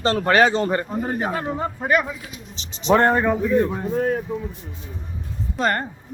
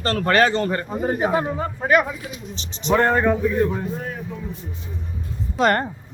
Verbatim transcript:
ਤੁਹਾਨੂੰ ਫੜਿਆ ਕਿਉਂ ਫਿਰ ਅੰਦਰ ਜਾ ਫੜਿਆ ਫੜ ਕੇ ਬੜਿਆਂ ਦੀ ਗੱਲ ਤੇ ਕੀ ਫੜਿਆ